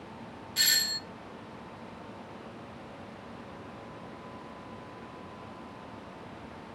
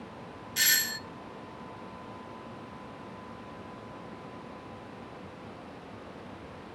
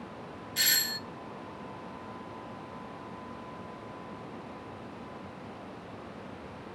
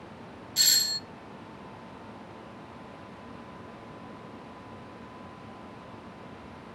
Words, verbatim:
(no speech)